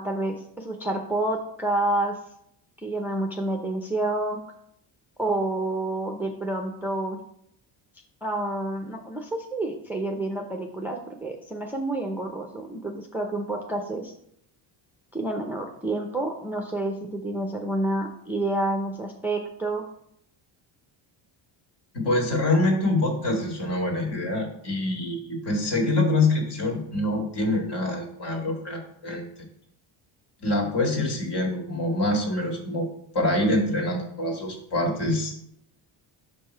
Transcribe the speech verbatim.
tal vez escuchar podcasts que llaman mucho mi atención o de pronto, ah, no, no sé si seguir viendo películas porque se me hace muy engorroso, entonces creo que un podcast es, tiene menor tiempo, no sé si tú tienes alguna idea en ese aspecto. Pues realmente un podcast es una buena idea y pues sé que la transcripción no tiene nada de malo realmente. La puedes ir siguiendo como más o menos como para ir entrenando con las dos partes